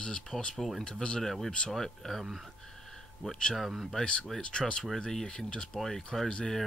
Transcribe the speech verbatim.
as possible, and to visit our website, um, which um, basically it's trustworthy. You can just buy your clothes there